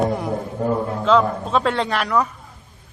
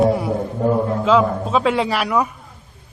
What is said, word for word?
ก็ก็เป็นแรงงานเนาะ